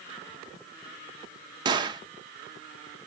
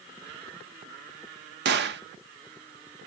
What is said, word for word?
(no speech)